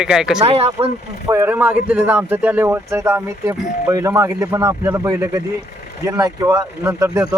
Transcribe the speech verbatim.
काय कसं नाही आपण पैरे मागितलेले ना आमचं त्या लेवलचं आहे, आम्ही ते बैल मागितले पण आपल्याला बैल कधी दिले नाही किंवा नंतर देतो